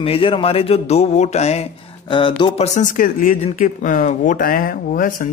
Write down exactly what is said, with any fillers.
major हमारे जो दो वोट आए, दो पर्सन्स के लिए जिनके वोट आए हैं वो है संजय